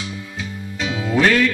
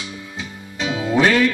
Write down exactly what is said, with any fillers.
We